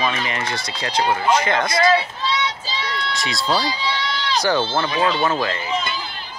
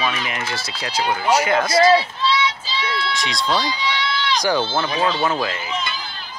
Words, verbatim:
Wani manages to catch it with her chest. She's fine. So, one aboard, one away.